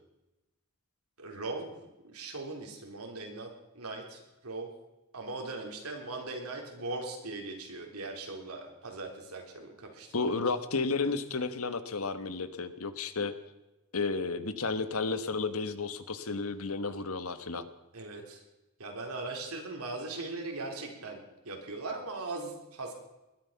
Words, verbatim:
Raw Show'un ismi Monday Night Raw. Ama o dönem işte Monday Night Wars diye geçiyor diğer şovla pazartesi akşamı Bu kapıştıkları. raftiyelerin üstüne falan atıyorlar milleti. Yok işte eee, dikenli telle sarılı beyzbol sopasıyla birbirlerine vuruyorlar filan. Evet. Ya ben araştırdım bazı şeyleri gerçekten yapıyorlar ama az, az